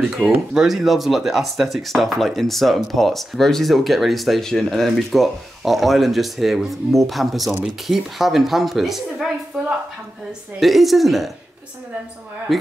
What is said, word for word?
Really cool. Rosie loves all like the aesthetic stuff like in certain parts. Rosie's little get ready station, and then we've got our island just here with more Pampers on. We keep having Pampers. This is a very full up Pampers thing. It is, isn't it? Put some of them somewhere else. We